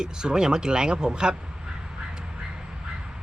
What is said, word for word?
สูตรว่าอย่ามากินแรงครับผมครับ